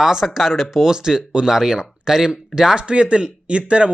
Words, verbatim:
ആസക്കാരുടെ post ഒന്ന് അറിയണം. കാര്യം രാഷ്ട്രീയത്തിൽ ഇത്തരം